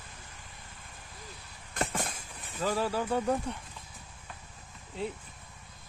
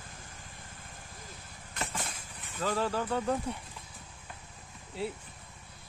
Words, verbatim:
ধর ধর ধর ধর ধর এই